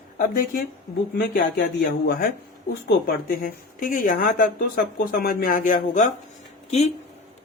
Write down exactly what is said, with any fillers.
अब देखिए बुक में क्या क्या दिया हुआ है उसको पढ़ते हैं। ठीक है, यहाँ तक तो सबको समझ में आ गया होगा कि